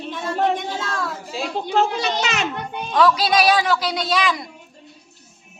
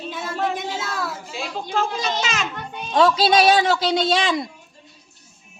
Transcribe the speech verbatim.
Okay na yan, okay na yan.